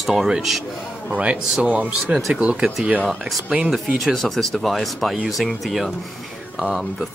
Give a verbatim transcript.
storage. Alright, so I'm just going to take a look at the uh, explain the features of this device by using the uh, um, the